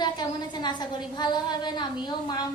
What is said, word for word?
কেমন আছেন? আশা করি ভালো হবেন। আমিও মা